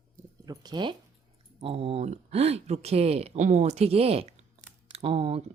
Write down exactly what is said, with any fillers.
이렇게 어 이렇게 어머 되게 어